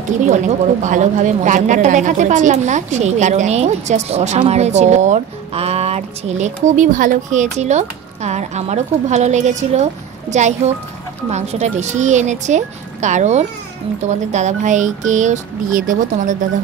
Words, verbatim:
অনেক বড় ভালোভাবে রান্নাটা দেখাতে পারলাম না, সেই কারণে জাস্ট অসাধারণ হয়েছিল। আর ছেলে খুবই ভালো খেয়েছিল আর আমারও খুব ভালো লেগেছিল। যাই হোক, মাংসটা বেশিই এনেছে কারণ তোমাদের দাদাভাইকে দিয়ে দেবো। তোমাদের দাদা